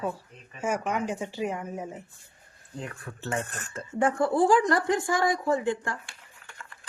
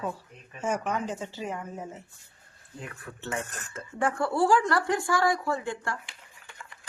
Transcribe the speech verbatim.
हो ह्या अंड्याचा ट्रे आणलेला आहे. एक फुटलाय फक्त. दाखव उघड ना फिर सारा खोल देता.